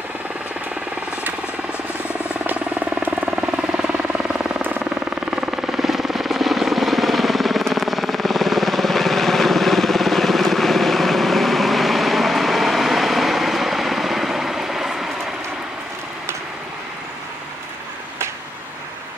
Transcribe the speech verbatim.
(no speech)